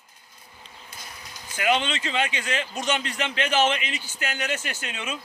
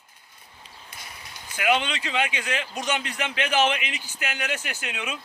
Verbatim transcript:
Selamünaleyküm herkese. Buradan bizden bedava enik isteyenlere sesleniyorum.